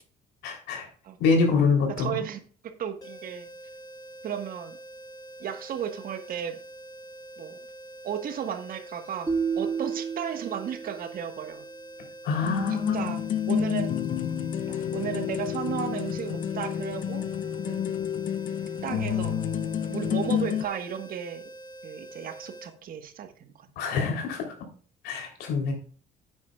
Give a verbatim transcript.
메뉴 고르는 그러니까 것도. 저희는 그것도 웃긴 게 그러면 약속을 정할 때 뭐 어디서 만날까가 어떤 식당에서 만날까가 되어 버려요. 아, 각자 오늘은 오늘은 내가 선호하는 음식을 먹자 그러고 식당에서 우리 뭐 먹을까 이런 게 그 이제 약속 잡기의 시작이 되는 것 같아요. 좋네.